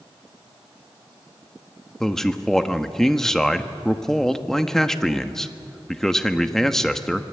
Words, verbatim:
Those who fought on the king's side were called Lancastrians, because Henry's ancestor,